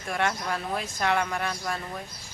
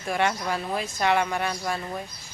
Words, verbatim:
તો રાંધવાનું હોય, શાળામાં રાંધવાનું હોય